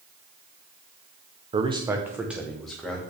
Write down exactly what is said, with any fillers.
Her respect for Teddy was gratifying.